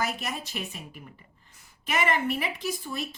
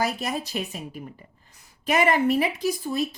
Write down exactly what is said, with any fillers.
क्या है छह सेंटीमीटर। कह रहा है मिनट की सुई